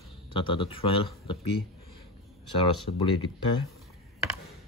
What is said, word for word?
tak ada trail, tapi saya rasa boleh repair.